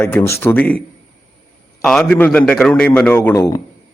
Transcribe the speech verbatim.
ും സ്തുതി. ആദ്യമിൽ തന്റെ കരുണയും മനോഗുണവും